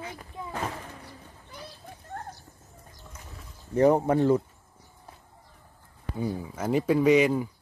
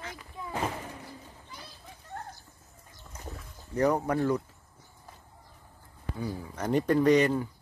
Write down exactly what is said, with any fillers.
เดี๋ยวมันหลุดอืมอันนี้เป็นเวร